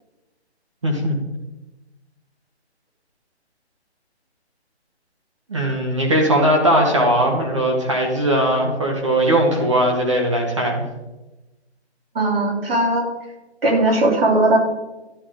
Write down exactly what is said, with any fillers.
嗯，你可以从它的大小啊，或者说材质啊，或者说用途啊之类的来猜。嗯，它跟你的手差不多大。